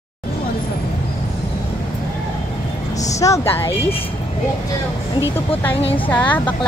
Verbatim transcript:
So guys, nandito po tayo ngayon sa Bakla